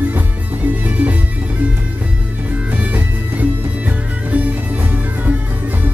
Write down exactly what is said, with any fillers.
(no speech)